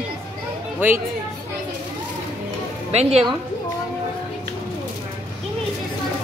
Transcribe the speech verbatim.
Wait. Ven, Diego.